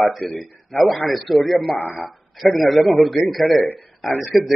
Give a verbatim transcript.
Atiri. Now, Hannes Soria Maha, Sagna Lemon Hurgin Kare, and it's